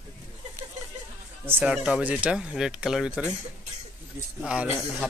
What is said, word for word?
সেলারটা হবে যেটা red colour ভিতরে, আর হাফ